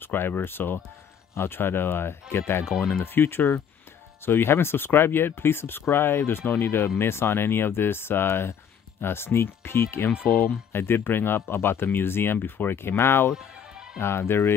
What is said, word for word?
subscribers. So I'll try to uh, get that going in the future. So if you haven't subscribed yet, please subscribe. There's no need to miss on any of this uh, uh, sneak peek info. I did bring up about the museum before it came out. Uh, there is